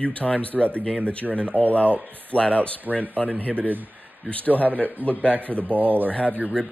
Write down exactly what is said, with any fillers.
few times throughout the game that you're in an all-out, flat-out sprint, uninhibited, you're still having to look back for the ball or have your rib